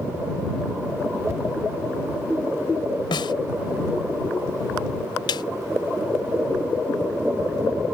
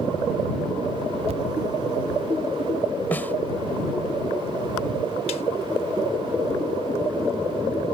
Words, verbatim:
(no speech)